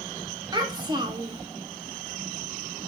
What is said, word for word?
Outside.